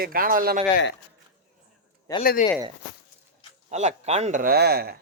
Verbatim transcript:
ಕಾಣಲ್ಲ ನನಗೆ ಎಲ್ಲಿದೆ ಅಲ್ಲ ಕಂಡ್ರೆ